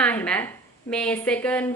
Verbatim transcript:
เห็นไหม May second